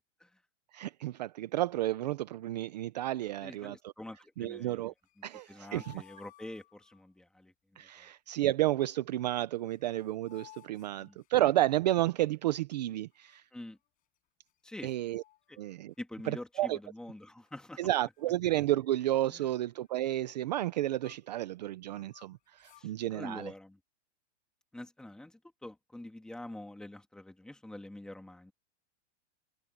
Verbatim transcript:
Infatti, che tra l'altro è venuto proprio in in Italia, è Eh, Italia è arrivato stata una delle in prime Euro multinazionali infa europee, forse mondiali, quindi sai. Sì, abbiamo questo primato, come Italia abbiamo avuto questo Mh. primato. Però dai, ne abbiamo anche di positivi. Mh. Sì, Ehm, sì, tipo il in miglior cibo particolare del cosa mondo. esatto, cosa ti rende orgoglioso del tuo paese, ma anche della tua città, della tua regione, insomma, in generale? Allora, innanzi allora, innanzitutto condividiamo le nostre regioni. Io sono dell'Emilia Romagna.